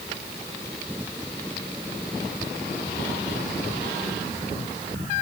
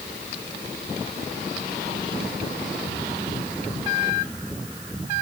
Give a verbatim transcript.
(no speech)